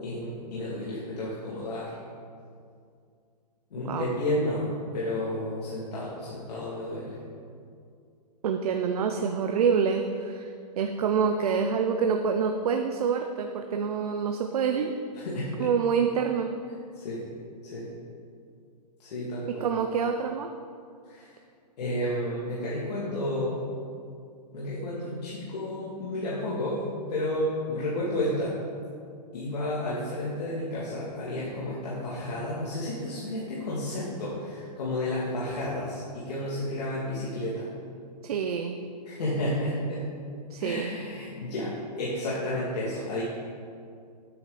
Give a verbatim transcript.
y y las huellas que tengo que acomodar. Mm, de Guau. pie no, pero sentado, sentado me duele. Entiendo, no, sí es horrible. Es como que es algo que no pue no puedes sobarte porque no no se puede, es como muy interno. Sí, sí. Sí, tal ¿Y cual. como qué otra más? Em, me caí cuando me caí cuando chico, mira, poco, pero recuerdo esta. Iba al frente de mi casa, habían como estas bajadas, no sé si te suena este concepto, como de las bajadas y que uno se tiraba en bicicleta. Sí, sí. Ya, exactamente eso. Ahí